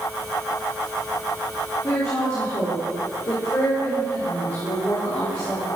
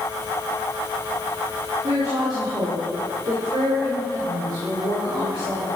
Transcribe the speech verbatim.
We are taught to hope that prayer and repentance will work off